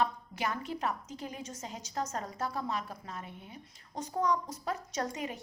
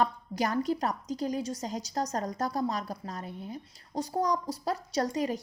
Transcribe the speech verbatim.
आप ज्ञान की प्राप्ति के लिए जो सहजता सरलता का मार्ग अपना रहे हैं उसको आप उस पर चलते रहिए।